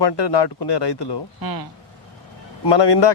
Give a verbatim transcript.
పంట నాటుకునే రైతులు మనం ఇందాక